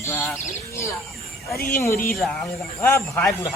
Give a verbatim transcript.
अरे मुरी राम भाई बुढ़ा